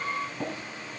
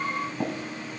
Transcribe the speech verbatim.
(no speech)